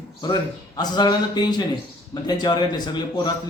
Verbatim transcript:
बरोबर आहे. असं सगळ्यांना टेन्शन आहे, मग त्यांच्या वर्गातले सगळे पोर असतील